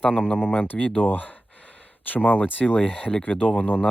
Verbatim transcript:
Станом на момент відео чимало цілей ліквідовано на